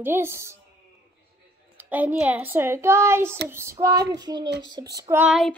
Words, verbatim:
this. And yeah, so guys, subscribe if you're new, subscribe.